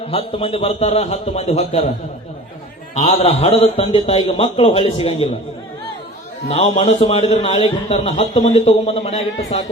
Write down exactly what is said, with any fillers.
ಹತ್ತು ಮಂದಿ ಬರ್ತಾರ, ಹತ್ತು ಮಂದಿ ಹೊಕ್ಕಾರ. ಆದ್ರ ಹಡದ ತಂದೆ ತಾಯಿಗೆ ಮಕ್ಕಳು ಹೊಳ್ಳಿ ಸಿಗಂಗಿಲ್ಲ. ನಾವು ಮನಸ್ಸು ಮಾಡಿದ್ರೆ ನಾಳೆಗೆ ಹಿಂತಾರ ಹತ್ತು ಮಂದಿ ತಗೊಂಡ್ಬಂದು ಮನೆಯಾಗಿಟ್ಟು ಸಾಕು.